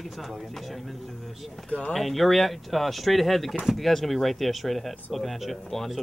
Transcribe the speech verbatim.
It's on. And you're uh, straight ahead. The guy's gonna be right there, straight ahead, looking at you.